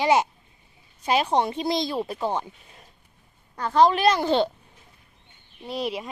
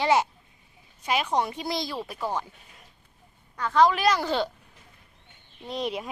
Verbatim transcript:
นั่นแหละใช้ของที่มีอยู่ไปก่อนมาเข้าเรื่องเถอะนี่เดี๋ยวให้